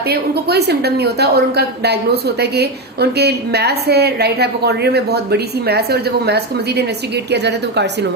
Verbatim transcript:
उनको कोई सिम्टम नहीं होता और उनका डायग्नोस होता है कि उनके मैस है, राइट हाइपोकॉन्ड्रिया में बहुत बड़ी सी मैस है और जब वो मैस को मजीद इन्वेस्टिगेट किया जाता है तो कार्सिनोमा